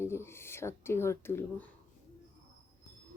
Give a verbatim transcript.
এই যে সাতটি ঘর তুলব।